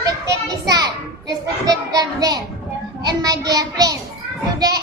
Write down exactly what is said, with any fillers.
Respected teacher, respected guardian, and my dear friends, today